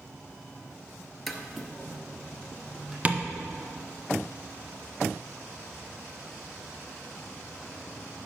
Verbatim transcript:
(no speech)